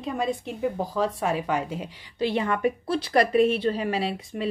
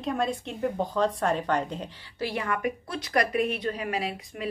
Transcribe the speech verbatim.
कि हमारे स्किन पे बहुत सारे फ़ायदे हैं। तो यहाँ पे कुछ कतरे ही जो है मैंने इसमें